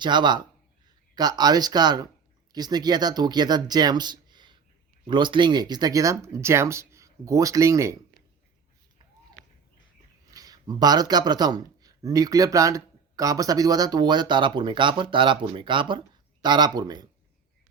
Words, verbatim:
जावा का आविष्कार किसने किया था? तो किया था जेम्स ग्लोसलिंग ने। किसने किया था? जेम्स गोस्लिंग ने। भारत का प्रथम न्यूक्लियर प्लांट कहाँ पर स्थापित हुआ था? तो वो हुआ था तारापुर में। कहाँ पर? तारापुर में। कहाँ पर? तारापुर में।